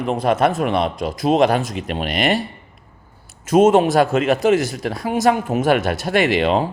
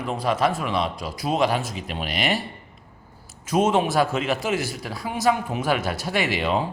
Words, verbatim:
동사 단수로 나왔죠. 주어가 단수기 때문에. 주어 동사 거리가 떨어졌을 때는 항상 동사를 잘 찾아야 돼요.